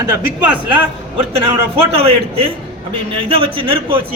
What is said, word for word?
அந்த பிக் பாஸ்ல ஒருத்தனோட போட்டோவை எடுத்து அப்படி இதை வச்சு நெருப்பை வச்சு